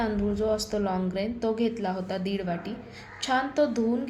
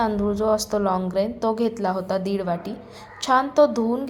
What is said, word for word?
तांदूळ जो असतो लॉंग ग्रेन तो घेतला होता दीड वाटी. छान तो धुवून